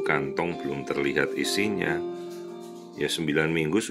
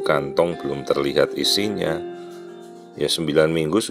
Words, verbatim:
kantong belum terlihat isinya, ya sembilan minggu